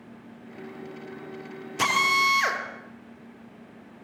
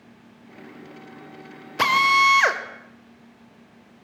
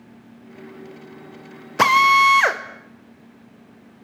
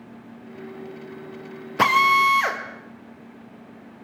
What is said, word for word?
(no speech)